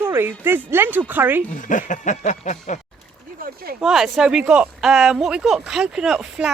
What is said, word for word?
Sorry, there's lentil curry. You got a drink. Right, so we got um, what we got: coconut flour.